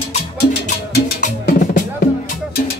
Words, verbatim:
(no speech)